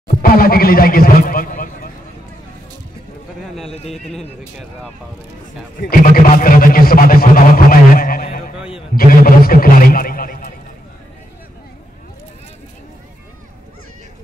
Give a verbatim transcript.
पाला के लिए जाएंगे इस वक्त टीम की बात करें तो समादेश दावत फरमाए हैं जूनियर बदस के खिलाड़ी